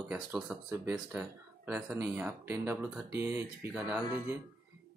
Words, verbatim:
तो कैस्ट्रॉल सबसे बेस्ट है, पर ऐसा नहीं है। आप ten W thirty H P का डाल दीजिए,